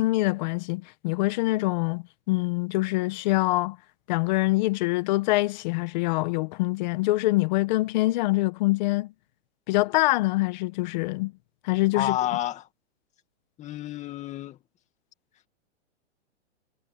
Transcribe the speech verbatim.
密的关系，你会是那种，嗯，就是需要两个人一直都在一起，还是要有空间？就是你会更偏向这个空间比较大呢，还是就是还是就是啊，嗯，